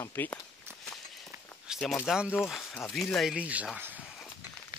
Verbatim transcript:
Stiamo andando a Villa Elisa,